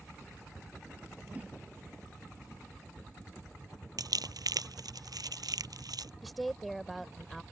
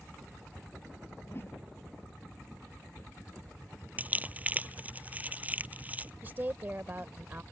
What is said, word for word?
We stayed there about an hour.